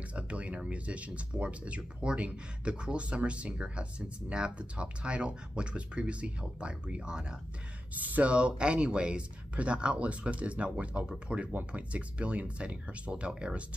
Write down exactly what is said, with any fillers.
of billionaire musicians. Forbes is reporting the Cruel Summer singer has since nabbed the top title, which was previously held by Rihanna. So anyways, per that outlet, Swift is now worth a reported one point six billion dollars, citing her sold-out Eras